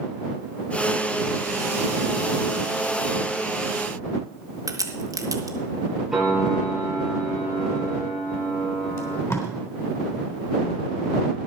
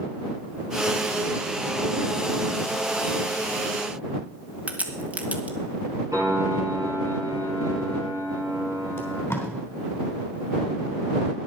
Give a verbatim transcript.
(no speech)